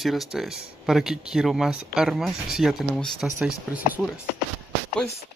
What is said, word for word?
decir ustedes, ¿para qué quiero más armas si ya tenemos estas seis preciosuras? Pues